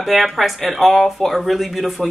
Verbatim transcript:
bad price at all for a really beautiful